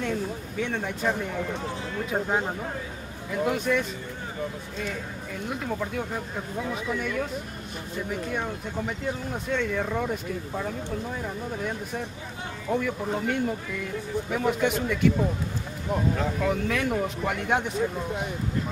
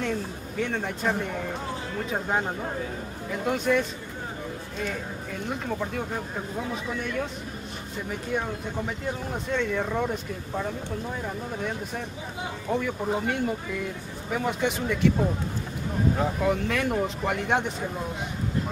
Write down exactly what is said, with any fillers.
Vienen, vienen a echarle muchas ganas, ¿no? Entonces, eh, el último partido que, que jugamos con ellos, se metieron, se cometieron una serie de errores que para mí pues no eran, no deberían de ser. Obvio, por lo mismo que vemos que es un equipo con menos cualidades en los